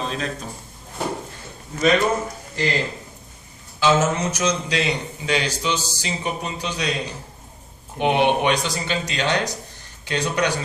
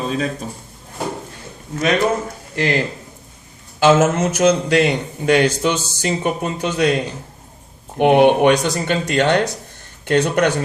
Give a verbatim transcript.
directo. Luego eh, hablan mucho de, de estos cinco puntos de o, o estas cinco entidades, que es operación